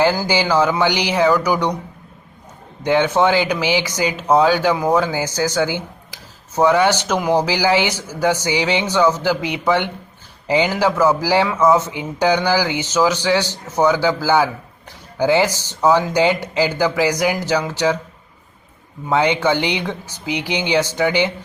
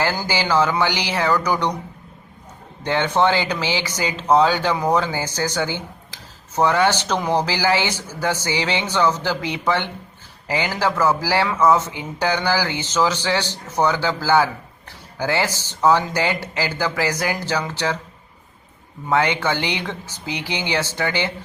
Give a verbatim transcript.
than they normally have to do. Therefore, it makes it all the more necessary for us to mobilize the savings of the people and the problem of internal resources for the plan rests on that at the present juncture. My colleague speaking yesterday